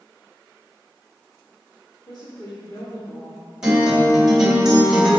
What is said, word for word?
Listen to Yo Mama.